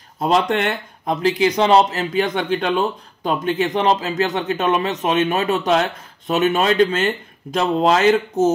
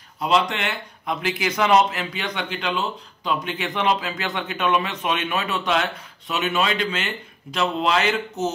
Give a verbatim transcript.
अब आते हैं application of ampere circuit law. तो application of ampere circuit law में सोलिनॉइड होता है। सोलिनॉइड में जब वायर को